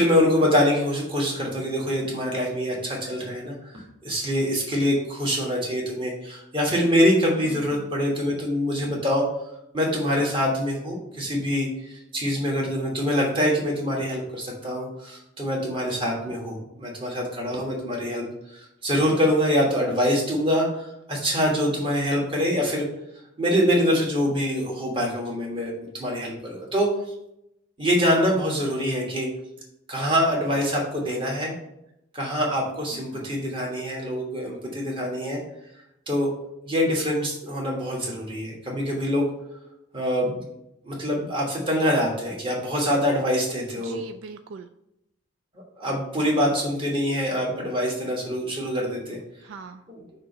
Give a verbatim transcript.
मैं उनको बताने की कोशिश कोशिश करता हूँ कि देखो ये तुम्हारी लाइफ में ये अच्छा चल रहा है ना, इसलिए इसके लिए खुश होना चाहिए तुम्हें। या फिर मेरी कभी ज़रूरत पड़े तुम्हें, तुम मुझे बताओ, मैं तुम्हारे साथ में हूँ। किसी भी चीज़ में अगर तुम्हें तुम्हें लगता है कि मैं तुम्हारी हेल्प कर सकता हूँ, तो मैं तुम्हारे साथ में हूँ। मैं तुम्हारे साथ खड़ा हूँ, मैं तुम्हारी हेल्प ज़रूर करूँगा, या तो एडवाइस दूँगा अच्छा जो तुम्हारी हेल्प करे, या फिर मेरी मेरी तरफ से जो भी हो पाएगा वो मैं मैं तुम्हारी हेल्प करूँगा। तो ये जानना बहुत ज़रूरी है कि कहाँ एडवाइस आपको देना है, कहाँ आपको सिम्पैथी दिखानी है, लोगों को एम्पैथी दिखानी है। तो ये डिफ़रेंस होना बहुत ज़रूरी है। कभी-कभी लोग अ, मतलब आपसे तंग आ जाते हैं कि आप बहुत ज़्यादा एडवाइस देते हो। जी, बिल्कुल। आप पूरी बात सुनते नहीं हैं, आप एडवाइस देना शुरू शुरू कर देते हैं। हाँ।